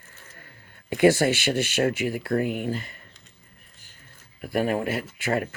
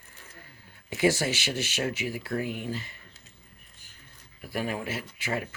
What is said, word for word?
I guess I should have showed you the green. But then I would have had to try to